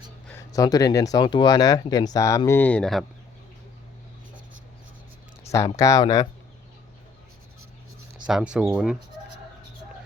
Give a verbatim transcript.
สองตัวเด่นเด่นสองตัวนะเด่นสามมีนะครับสามเก้านะสามศูนย์